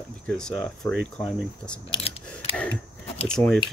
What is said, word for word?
because uh, for aid climbing, doesn't matter. It's only if